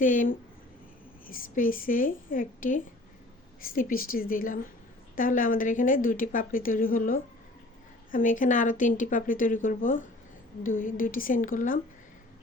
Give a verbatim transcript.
Same স্পেসে একটি slip stitch দিলাম। তাহলে আমাদের এখানে দুইটি পাপড়ি তৈরি হলো। আমি এখানে আরও তিনটি পাপড়ি তৈরি করব। দুই দুইটি চেইন করলাম,